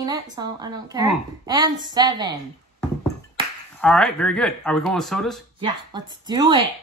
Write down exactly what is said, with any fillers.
it, so I don't care. Mm. And seven. All right, very good. Are we going with sodas? Yeah, let's do it.